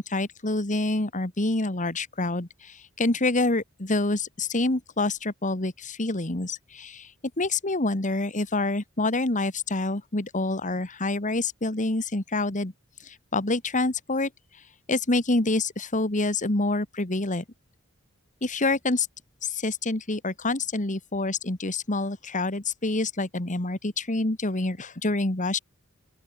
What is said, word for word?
tight clothing, or being in a large crowd can trigger those same claustrophobic feelings. It makes me wonder if our modern lifestyle, with all our high rise buildings and crowded public transport, is making these phobias more prevalent. If you're consistently or constantly forced into a small crowded space like an M R T train during during rush